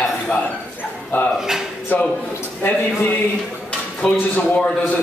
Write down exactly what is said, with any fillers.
Happy about it. Uh, so M V P, Coaches Award, those are